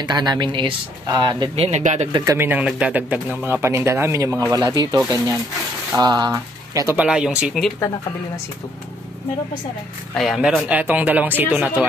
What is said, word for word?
Bentahan namin is uh, nagdadagdag kami ng nagdadagdag ng mga paninda namin, yung mga wala dito, ganyan. Uh, ito pala yung sito. Hindi pa tayo nakabili ng sito. Meron pa sa rin. Ayan, meron. Etong dalawang sito na to.